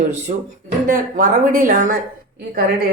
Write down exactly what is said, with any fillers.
ഒഴിച്ചു. ഇതിൻ്റെ വറവിടിയിലാണ് ഈ കറിയുടെ